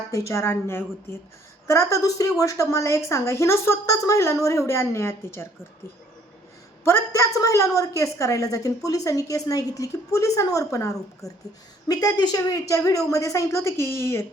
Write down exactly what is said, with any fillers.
अत्याचार अन्याय होते. तर आता दुसरी गोष्ट मला एक सांगा, हिनं स्वतःच महिलांवर एवढे अन्याय अत्याचार करते, परत त्याच महिलांवर केस करायला जाते, पोलिसांनी केस नाही घेतली की पोलिसांवर पण आरोप करते. मी त्या दिवशीच्या व्हिडिओमध्ये सांगितलं होतं की